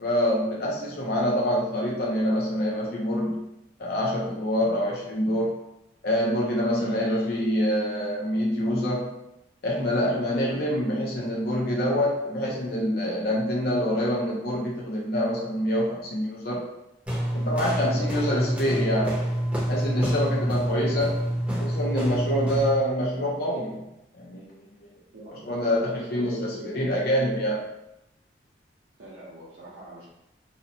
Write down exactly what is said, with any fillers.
فبنأسس ومعانا طبعا خريطة، إن هنا مثلا هيبقى في برج عشر أدوار أو عشرين دور. آه، البرج ده مثلا هيبقى فيه آه، مية يوزر. احنا لا احنا هنخدم بحيث ان البرج دوت بحيث ان ال- الانتنة اللي قريبة من البرج تخدم لها مثلا مية وخمسين يوزر. انت معاك خمسين يوزر سبير يعني، بحيث ان الشبكة تبقى كويسة، خصوصا ان المشروع ده مشروع قومي يعني. المشروع ده داخل فيه مستثمرين اجانب يعني. لا لا، هو بصراحة مش